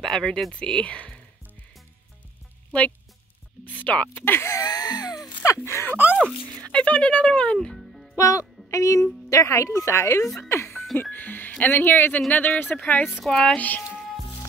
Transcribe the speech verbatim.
I ever did see. Like, stop. Oh, I found another one. Well, I mean, they're Heidi size. And then here is another surprise squash.